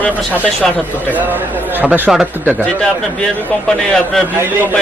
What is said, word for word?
আপনার সাতাশশো আটাত্তর টাকা সাতাশশো আটাত্তর টাকা যেটা আপনার বিআরবি কোম্পানি আপনার বিজলি কোম্পানি